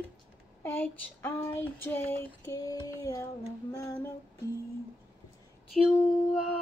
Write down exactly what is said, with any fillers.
H I J K L M N O P Q R